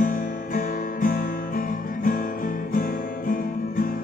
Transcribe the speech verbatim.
(no speech)